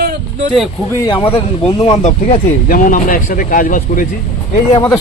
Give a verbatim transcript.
খুবই আমাদের বন্ধু বান্ধব, ঠিক আছে, যেমন আমরা একসাথে কাজ বাজ করেছি। এই যে আমাদের